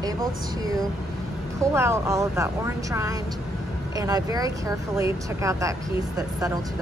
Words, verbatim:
able to pull out all of that orange rind, and I very carefully took out that piece that settled to the